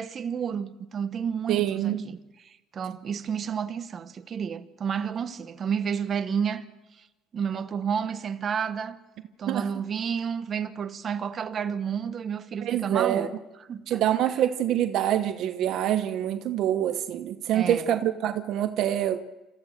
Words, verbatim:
é seguro. Então, tem muitos Sim. aqui. Então, isso que me chamou a atenção, isso que eu queria. Tomara que eu consiga. Então, me vejo velhinha no meu motorhome, sentada, tomando um vinho, vendo o pôr do sol em qualquer lugar do mundo, e meu filho fica Pois maluco. é. Te dá uma flexibilidade de viagem muito boa, assim, né? Você não tem que ficar É, preocupado com hotel,